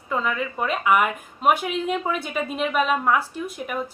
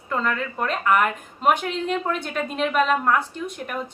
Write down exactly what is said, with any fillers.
টোনারের পরে। আর ময়শ্চারাইজিংয়ের পরে যেটা দিনের বেলা মাস্ট ইউজ সেটা হচ্ছে